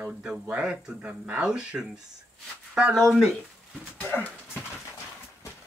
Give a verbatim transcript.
The way to the mountains. Follow me.